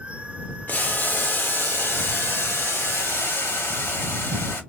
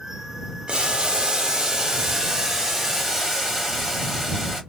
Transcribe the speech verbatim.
(no speech)